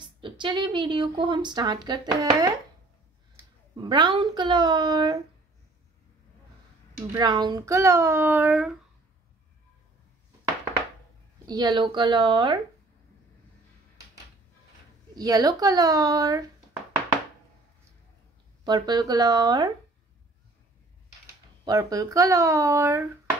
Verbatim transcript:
तो चलिए वीडियो को हम स्टार्ट करते हैं। Brown colour, brown colour, yellow colour, yellow colour, purple colour, purple colour,